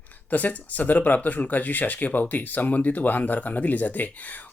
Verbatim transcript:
तसेच सदर प्राप्त शुल्काची शासकीय पावती संबंधित वाहनधारकांना दिली जाते।